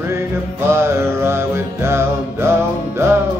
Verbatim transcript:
Ring of fire, I went down, down, down.